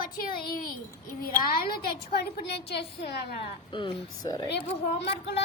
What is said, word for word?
వచ్చి ఇవి ఇవి రాయాలు తెచ్చుకొని ఇప్పుడు నేను చేస్తున్నాను. సరే రేపు హోంవర్క్ లో